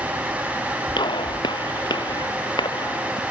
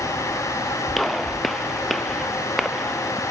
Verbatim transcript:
(no speech)